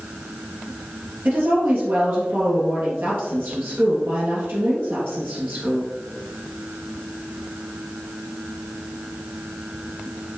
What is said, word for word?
It is always well to follow a morning's absence from school by an afternoon's absence from school.